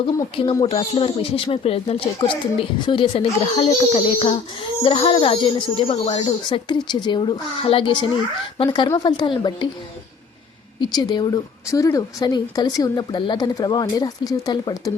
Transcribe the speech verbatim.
యోగం ముఖ్యంగా మూడు రాశుల వారికి విశేషమైన ప్రయత్నాలు చేకూరుస్తుంది. సూర్య శని గ్రహాల యొక్క కలయిక. గ్రహాల రాజు అయిన సూర్య భగవానుడు శక్తినిచ్చే దేవుడు. అలాగే శని మన కర్మ ఫలితాలను బట్టి ఇచ్చే దేవుడు. సూర్యుడు శని కలిసి ఉన్నప్పుడల్లా దాని ప్రభావం అన్ని రాశుల జీవితాలు పడుతుంది.